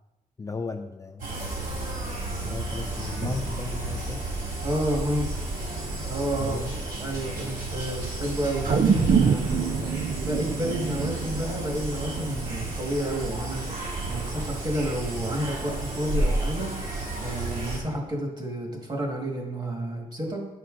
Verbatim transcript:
اللي هو ال اللي هو خلاص المنط ده مش عارف إيه. اه اه اه يعني بحبه أوي. باقي باقي المواسم بقى باقي المواسم قوية أوي يعني. أنصحك كده لو عندك وقت فاضي أو حاجة، أنصحك كده تتفرج عليه لأنه هيبسطك.